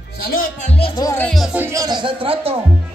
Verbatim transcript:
Saludos para los chorrillos, señores. Hacer trato.